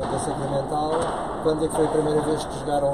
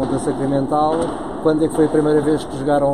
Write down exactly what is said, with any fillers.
Segmental. Quando é que foi a primeira vez que jogaram